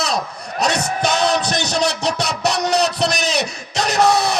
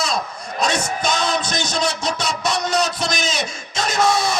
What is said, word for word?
আর ইসলাম সেই সময় গোটা বাংলা জমিনে কালিমা